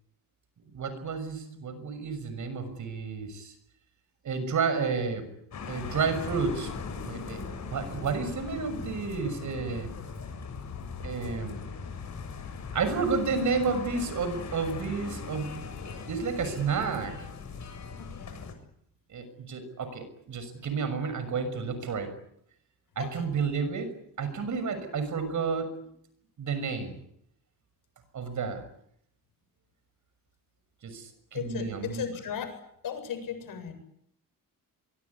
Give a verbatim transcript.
What was this? What is the name of this? A dry, uh, uh, dry fruits. Uh, uh, what, what is the name of this? Uh, um, I forgot the name of this of, of this of. It's like a snack. Just, okay, just give me a moment. I'm going to look for it. I can't believe it. I can't believe I, I forgot the name of that. Just give It's a me a it's a minute. dry. Oh, take your time.